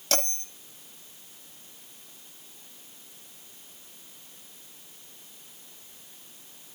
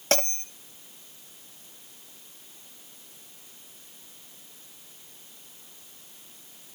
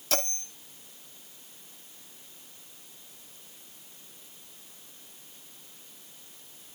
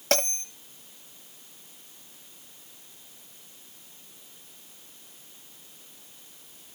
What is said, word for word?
(no speech)